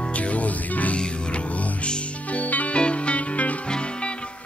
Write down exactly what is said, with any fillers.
Llevo de mí